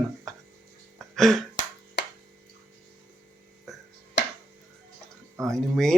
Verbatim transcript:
ആ ഇനി മെയിൻ